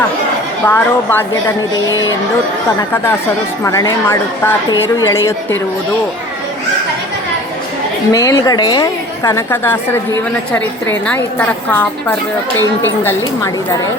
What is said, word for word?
ಬಾರೋ ಭಾಗ್ಯದ ನಿಧಿಯೇ ಎಂದು ಕನಕದಾಸರು ಸ್ಮರಣೆ ಮಾಡುತ್ತಾ ತೇರು ಎಳೆಯುತ್ತಿರುವುದು. ಮೇಲ್ಗಡೆ ಕನಕದಾಸರ ಜೀವನ ಚರಿತ್ರೆನ ಈ ಥರ ಕಾಪರ್ ಪೇಂಟಿಂಗಲ್ಲಿ ಮಾಡಿದ್ದಾರೆ.